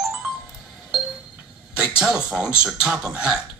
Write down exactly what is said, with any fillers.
They telephoned Sir Topham Hatt.